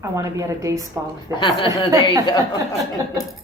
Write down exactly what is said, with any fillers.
I want to be at a day spa with this. There you go.